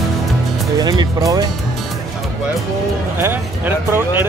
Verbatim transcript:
Que vienen mis probes. A huevo. ¿Eh? ¿Eres pro?